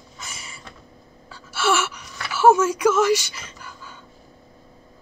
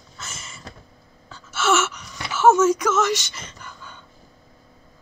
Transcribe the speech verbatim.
Oh my gosh.